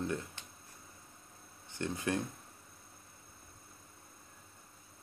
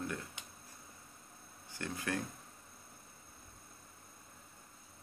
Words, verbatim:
there. Same thing.